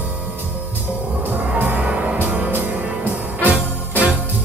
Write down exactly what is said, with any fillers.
(no speech)